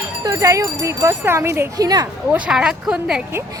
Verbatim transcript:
তো যাই হোক, বিগ বস তো আমি দেখি না, ও সারাক্ষণ দেখে।